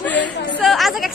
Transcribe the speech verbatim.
So as a